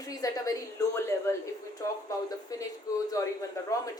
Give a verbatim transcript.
Inventories at a very low level if we talk about the finished goods or even the raw materials.